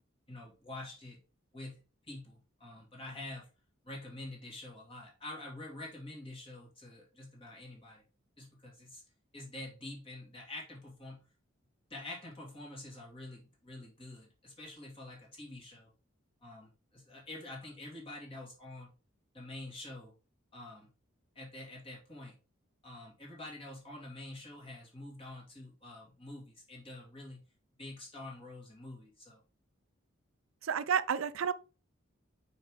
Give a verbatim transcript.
you know, watched it with people. Um, but I have recommended this show a lot. I, I re- recommend this show to just about anybody, just because it's it's that deep, and the acting perform the acting performances are really really good, especially for like a T V show. Um, every I think everybody that was on the main show, um, at that at that point, um, everybody that was on the main show has moved on to uh movies and done really big starring roles in movies. So So I got I, I kind of